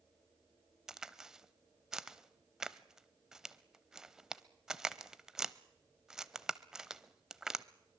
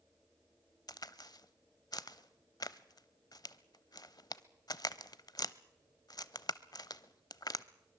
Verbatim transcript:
(no speech)